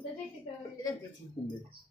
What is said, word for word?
Bebek de böyle ödedim.